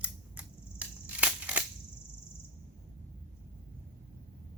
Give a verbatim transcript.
(no speech)